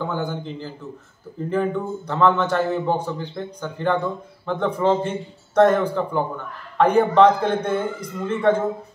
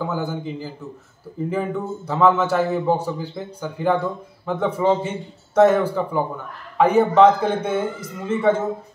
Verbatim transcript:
कमल हसन की Indian to. तो Indian to धमाल मचाई हुई बॉक्स ऑफिस पे, सरफिरा तो मतलब फ्लॉप ही तय है उसका फ्लॉप होना। आइए बात कर लेते हैं इस मूवी का जो